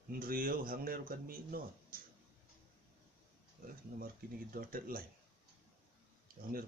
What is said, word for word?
Nrio hang nero kan mi not. Eh, nomor kini dotted line. Hang nero